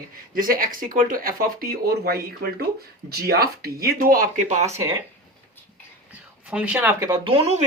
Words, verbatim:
जैसे x equal to F of T और y equal to ji of T, ये दो आपके पास हैं फंक्शन, आपके पास दोनों